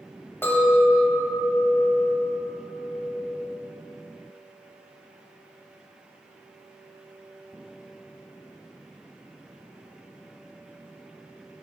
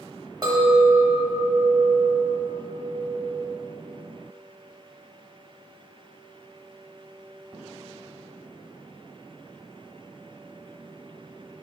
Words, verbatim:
(no speech)